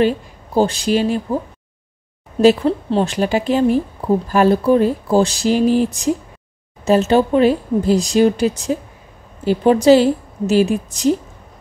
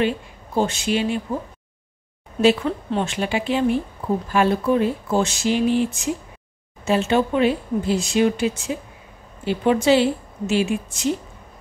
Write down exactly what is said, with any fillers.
করে কষিয়ে নেব। দেখুন মশলাটাকে আমি খুব ভালো করে কষিয়ে নিয়েছি, তেলটা উপরে ভেসে উঠেছে। এ পর্যায়ে দিয়ে দিচ্ছি